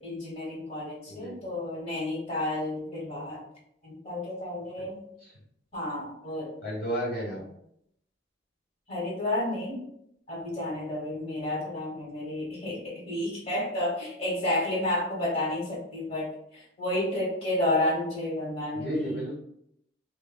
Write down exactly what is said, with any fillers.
Engineering college से, जी। तो नैनीताल, फिर बाहर नैनीताल के पहले। अच्छा। हाँ वो हरिद्वार गए आप? हरिद्वार नहीं, अभी जाने दो, अभी मेरा थोड़ा मेमोरी वीक है, तो एग्जैक्टली exactly मैं आपको बता नहीं सकती, बट वही ट्रिप के दौरान मुझे गंगा जी जी नदी। बिल्कुल।